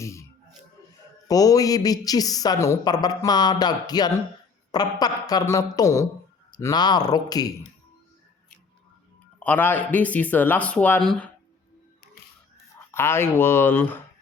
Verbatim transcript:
कोई भी चीज सानू परमात्मा दा ज्ञान प्राप्त करने तो ना रोके. Alright, this is the last one. I will